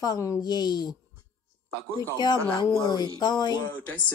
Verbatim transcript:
phần gì. Tôi cho mọi người coi